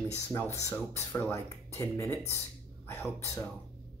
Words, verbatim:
me smell soaps for like ten minutes. I hope so.